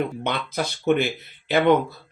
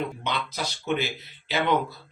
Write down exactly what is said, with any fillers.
মাছ চাষ করে এবং